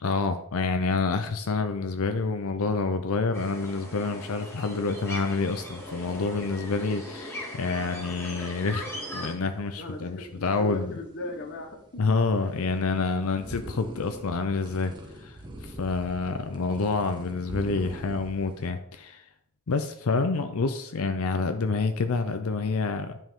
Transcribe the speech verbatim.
اه يعني انا اخر سنه بالنسبه لي والموضوع لو اتغير، انا بالنسبه لي انا مش عارف لحد دلوقتي انا هعمل ايه اصلا. فالموضوع بالنسبه لي يعني رخم، لان احنا مش مت- مش متعود. هنذاكر ازاي يا جماعة؟ اه يعني انا انا نسيت خطي اصلا عامل ازاي. فالموضوع بالنسبه لي حياه وموت يعني. بس فبص، يعني على قد ما هي كده، على قد ما هي